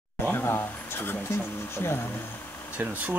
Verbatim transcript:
제가 참 희한하네. 쟤는 수